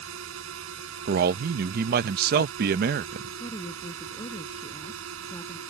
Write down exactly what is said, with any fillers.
For all he knew, he might himself be American. What are your basic orders, she asked, talking